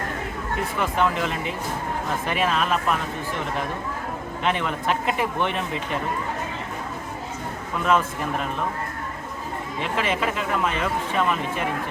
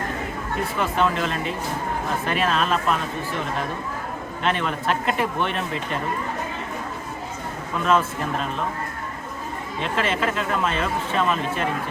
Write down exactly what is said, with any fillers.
తీసుకొస్తూ ఉండేవాళ్ళండి. సరైన ఆలపాలన చూసేవాళ్ళు కాదు, కానీ వాళ్ళు చక్కటి భోజనం పెట్టారు పునరావాస కేంద్రాల్లో. ఎక్కడ ఎక్కడికక్కడ మా యోగక్షేమాలను విచారించారు.